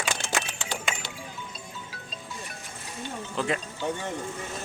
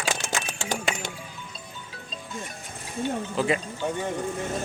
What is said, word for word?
Okay.